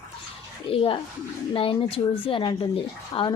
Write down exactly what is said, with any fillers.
ఇక నైన్ చూసి అని అంటుంది. అవును